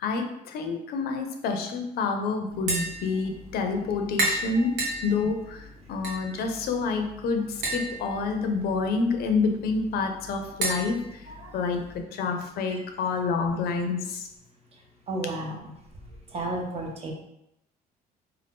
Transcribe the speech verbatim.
I think my special power would be teleportation, though, uh, just so I could skip all the boring in between parts of life, like traffic or log lines. Oh wow, teleportation.